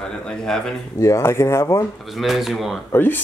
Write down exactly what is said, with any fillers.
I didn't let you have any. Yeah, I can have one? Have as many as you want. Are you